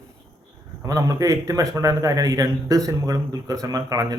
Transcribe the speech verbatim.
അപ്പോൾ നമുക്ക് ഏറ്റവും വിഷമമുണ്ടായിരുന്ന കാര്യമാണ് ഈ രണ്ട് സിനിമകളും ദുൽഖർ സൽമാൻ കളഞ്ഞത്